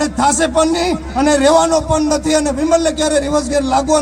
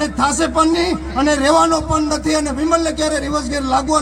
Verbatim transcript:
થાશે પણ નહીં અને રહેવાનો પણ નથી અને વિમલને ક્યારે રિવર્સ ગેર લાગવો